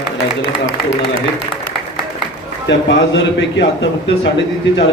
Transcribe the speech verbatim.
राज्याला प्राप्त होणार आहेत. त्या पाच हजार पैकी आता फक्त साडेतीनशे चारशे